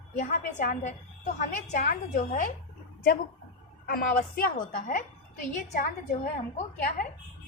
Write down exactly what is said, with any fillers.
यहाँ पे चांद है, तो हमें चांद जो है जब अमावस्या होता है तो ये चांद जो है हमको क्या है